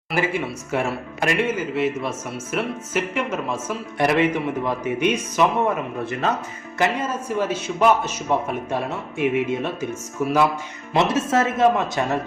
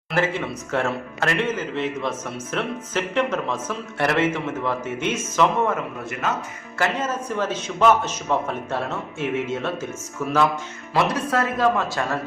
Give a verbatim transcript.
అందరికీ నమస్కారం. రెండు వేల ఇరవై ఐదవ సంవత్సరం సెప్టెంబర్ మాసం ఇరవై తొమ్మిదవ తేదీ సోమవారం రోజున కన్యారాశి వారి శుభ అశుభ ఫలితాలను ఈ వీడియోలో తెలుసుకుందాం. మొదటిసారిగా మా ఛానల్